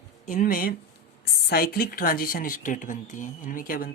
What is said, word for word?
इनमें cyclic transition state बनती है। इनमें क्या बनती है?